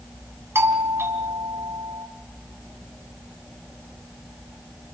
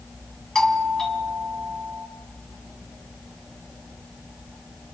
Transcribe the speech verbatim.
(no speech)